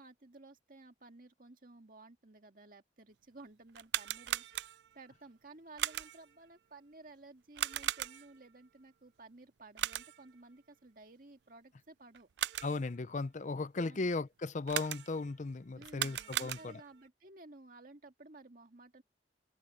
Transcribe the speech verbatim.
అతిథులొస్తే ఆ పన్నీర్ కొంచెం బావుంటుంది కదా! లేపోతే రిచ్‌గా ఉంటుందని పన్నీరు పెడతాం. కానీ వాళ్ళేమంటారు, "అబ్బా! నాకు పన్నీర్ అలర్జీ నేను తినను, లేదంటే నాకు పన్నీర్ పడదు." అంటే కొంతమందికసలు డైరీ ప్రొడక్ట్సే పడవు. అవునండి. కొంత ఒక్కొక్కళ్ళకి హ్మ్. ఒక్క స్వభావంతో ఉంటుంది. మరి హ్మ్. శరీర స్వభావం ఉంటారు కూడా. కాబట్టి నేను అలాంటప్పుడు మరి మొహమాటం